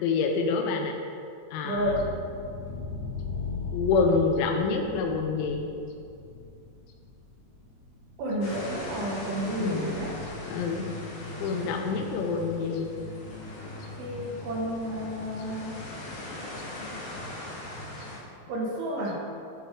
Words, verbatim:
Tôi giờ tôi đố bạn ạ. À, quần rộng nhất là quần gì? Quần rộng là quần gì? Ừ, quần rộng nhất là quần gì? Quần quần suông à?